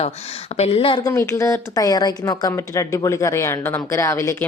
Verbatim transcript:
അപ്പോൾ എല്ലാവർക്കും വീട്ടിൽ തയ്യാറാക്കി നോക്കാൻ പറ്റിയൊരു അടിപൊളി കറിയാണ് കേട്ടോ. നമുക്ക് രാവിലേക്ക്